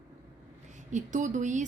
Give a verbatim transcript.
E tudo isso